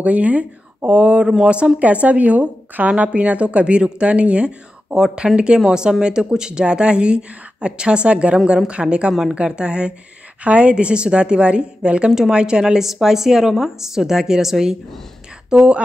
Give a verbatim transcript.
गई हैं। और मौसम कैसा भी हो, खाना पीना तो कभी रुकता नहीं है। और ठंड के मौसम में तो कुछ ज़्यादा ही अच्छा सा गरम गरम खाने का मन करता है। हाय, this is Sudha Tiwari, welcome to my channel spicy aroma सुधा की रसोई। तो